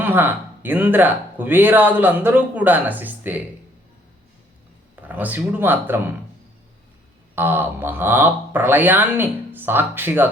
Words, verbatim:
బ్రహ్మ ఇంద్ర కుబేరాదులందరూ కూడా నశిస్తే పరమశివుడు మాత్రం ఆ మహాప్రళయాన్ని సాక్షిగా